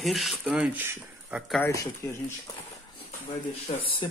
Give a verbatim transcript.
restante. A caixa aqui a gente vai deixar separada.